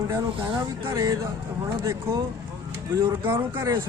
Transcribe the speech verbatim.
ਮੁੰਡਿਆਂ ਨੂੰ ਕਹਿਣਾ ਵੀ ਘਰੇ ਹੁਣ ਦੇਖੋ ਬਜ਼ੁਰਗਾਂ ਨੂੰ ਘਰੇ